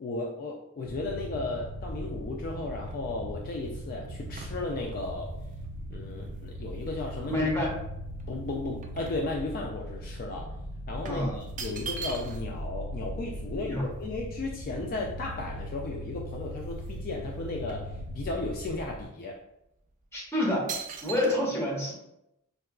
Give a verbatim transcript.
我我我觉得那个到名古屋之后，然后我这一次去吃了那个，嗯，有一个叫什么鳗鱼饭，不不不，哎对，鳗鱼饭我是吃了，然后那个有一个叫鸟鸟贵族的鱼，因为之前在大阪的时候有一个朋友他说推荐，他说那个比较有性价比。是的，我也超喜欢吃。